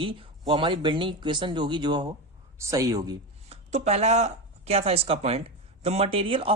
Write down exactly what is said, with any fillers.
वो हमारी building equation जो होगी जो हो सही होगी। तो पहला क्या था इसका पॉइंट, द मटेरियल ऑफ